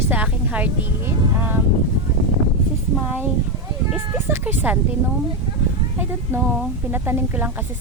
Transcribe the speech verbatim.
Sa aking hardin, um, this is my, is this a chrysanthemum? I don't know. Pinatanim ko lang kasi